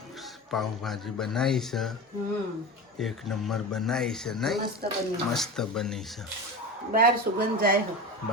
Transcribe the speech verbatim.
પાવભાજી બનાવી છે. એક નંબર બનાવી છે નહીં? મસ્ત બની છે. બહાર સુગંધ જાય.